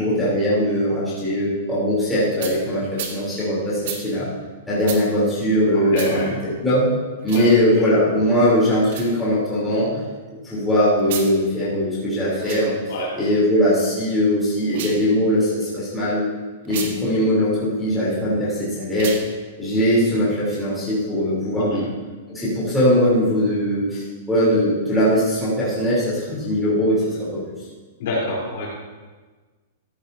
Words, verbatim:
On permet de racheter en gros certes avec un machin financier, on va pas s'acheter la la dernière voiture, heu, la grande Tesla, mais heu, voilà, au moins, heu, j'ai un truc en attendant pour pouvoir, heu, faire, heu, ce que j'ai à faire Ouais. et heu, voilà, si, heu, aussi il y a des mois, là, ça se passe mal, les deux premiers mois de l'entreprise, j'arrive pas à me verser de salaire, j'ai ce matelas financier pour, heu, pouvoir Mmh mh. vivre. Donc c'est pour ça, moi, au niveau de voilà, de de l'investissement personnel, ça sera dix mille euros et ce sera pas plus. D'accord, ouais.